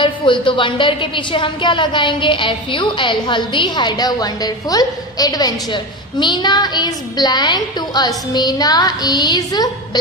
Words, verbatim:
Wonderful, तो wonder के पीछे हम क्या लगाएंगे, एफ यू एल, हल्दी had a wonderful adventure. Meena is blank to us, Meena is